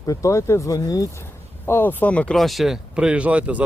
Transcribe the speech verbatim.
Питайте, дзвоніть, а саме краще приїжджайте.